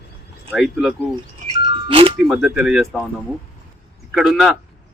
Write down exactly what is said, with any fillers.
రైతులకు పూర్తి మద్దతు తెలియజేస్తా ఉన్నాము. ఇక్కడున్న